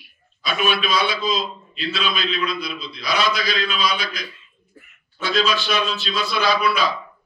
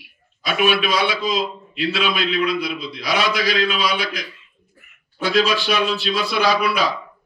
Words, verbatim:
అటువంటి వాళ్లకు ఇందిరమ్మ ఇల్లు ఇవ్వడం జరుగుతుంది. అర్హత కలిగిన వాళ్ళకే ప్రతిపక్షాల నుంచి విమర్శ రాకుండా